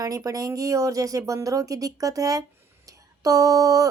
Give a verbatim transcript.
पानी पड़ेंगी। और जैसे बंदरों की दिक्कत है तो